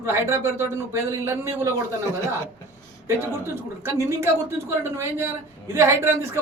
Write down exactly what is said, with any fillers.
ఇప్పుడు హైడ్రా పేరుతో నువ్వు పేదలు ఇళ్ళన్నీ కూడా కొడుతున్నావు కదా, తెచ్చి గుర్తుంచుకుంటారు. కానీ నిన్ను ఇంకా గుర్తుంచుకోవాలంటే నువ్వేం చేయాలి? ఇదే హైడ్రాని తీసుకు